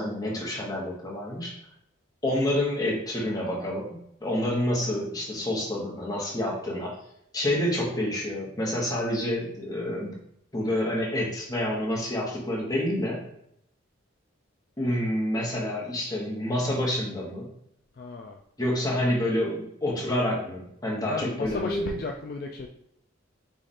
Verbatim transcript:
ne tür şeyler yapıyorlarmış. Onların et türüne bakalım. Onların nasıl işte sosladığına, nasıl yaptığına. Şey de çok değişiyor. Mesela sadece e, burada hani et veya onu nasıl yaptıkları değil de hmm, mesela işte masa başında mı? Ha. Yoksa hani böyle oturarak mı? Hani daha Evet, çok böyle masa başı deyince aklıma direkt şey.